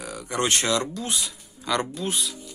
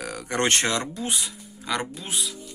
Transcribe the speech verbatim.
короче, арбуз, арбуз.